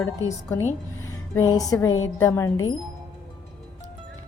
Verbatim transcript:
కూడా తీసుకుని వేసి వేయిద్దామండి.